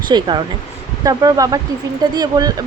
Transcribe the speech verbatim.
সেই কারণে। তারপর বাবার টিফিনটা দিয়ে বল